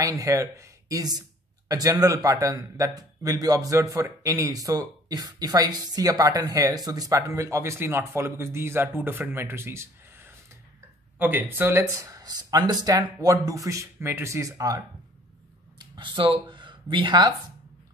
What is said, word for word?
line here is a general pattern that will be observed for any. So if, if I see a pattern here, so this pattern will obviously not follow because these are two different matrices. Okay, so let's understand what Doofish matrices are. So we have